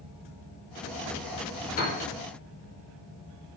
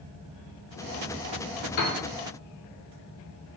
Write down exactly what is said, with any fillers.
(no speech)